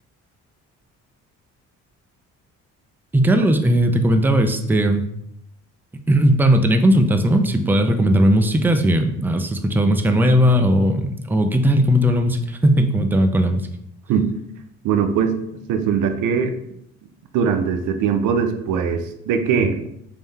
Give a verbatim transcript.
Y Carlos, eh, te comentaba, este, bueno, tenía consultas, ¿no? Si puedes recomendarme música, si has escuchado música nueva o, o qué tal, cómo te va la música, cómo te va con la música. Bueno, pues resulta que durante este tiempo después de que